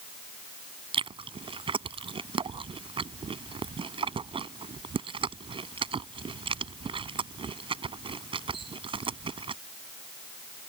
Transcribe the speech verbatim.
(no speech)